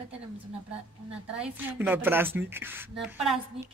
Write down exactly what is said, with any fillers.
Tenemos una, pra, una tradición. Una prasnik. Una prasnik.